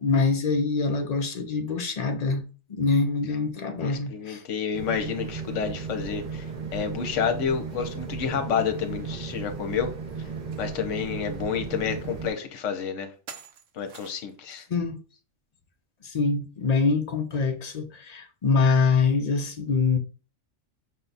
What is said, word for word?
Mas aí ela gosta de buchada, né? Me deu um Eu trabalho. experimentei, eu imagino a dificuldade de fazer é, buchada e eu gosto muito de rabada também, não sei se você já comeu, mas também é bom e também é complexo de fazer, né? Não é tão simples. Sim, sim, bem complexo, mas assim.